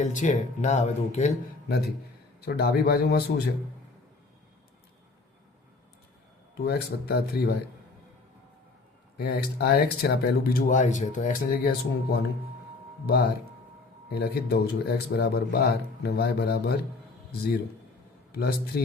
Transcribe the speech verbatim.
છે ના આવે તો ઉકેલ નથી. તો ડાબી બાજુમાં શું છે? ટુ એક્સ વત્તા થ્રી વાય. એક્સ આ એક્સ છે ને પહેલું બીજું વાય છે, તો એક્સની જગ્યાએ શું મૂકવાનું? બાર. એ લખી જ દઉં છું, એક્સ બરાબર બાર અને વાય બરાબર ઝીરો પ્લસ થ્રી